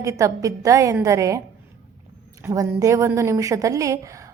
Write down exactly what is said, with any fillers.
ತಬ್ಬಿದ್ದ ಎಂದರೆ ಒಂದೇ ಒಂದು ನಿಮಿಷದಲ್ಲಿ